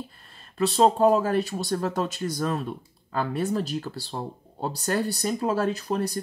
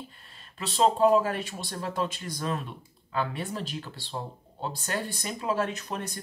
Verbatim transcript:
Professor, qual logaritmo você vai estar utilizando? A mesma dica, pessoal. Observe sempre o logaritmo fornecido